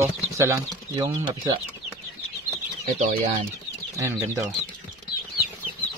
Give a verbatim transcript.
Isa lang yung napisa. Ito, yan. Ayan, ganito.